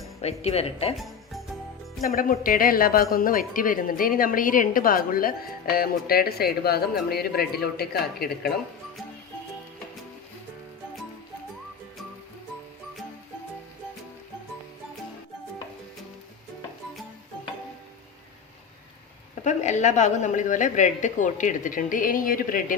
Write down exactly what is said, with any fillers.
വറ്റി വരട്ടെ. നമ്മുടെ മുട്ടയുടെ എല്ലാ ഭാഗവും ഒന്ന് വറ്റി വരുന്നുണ്ട്. ഇനി നമ്മൾ ഈ രണ്ട് ഭാഗമുള്ള മുട്ടയുടെ സൈഡ് ഭാഗം നമ്മൾ ഈ ഒരു ബ്രെഡിലോട്ടേക്ക് ആക്കിയെടുക്കണം. അപ്പം എല്ലാ ഭാഗവും നമ്മൾ ഇതുപോലെ ബ്രെഡ് കോട്ടി എടുത്തിട്ടുണ്ട്. ഇനി ഈ ഒരു ബ്രെഡിന്